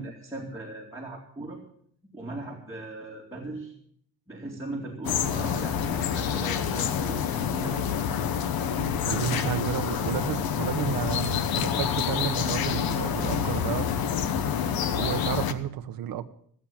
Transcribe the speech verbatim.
حساب آه، ملعب كورة وملعب آه، بدل، بحيث زي ما انت بتقول كده يعني الشباب والكلام ده. عندنا في البدل لازم محتاج تكلم الراجل اللي بيأجر ده وتعرف منه تفاصيل أكتر.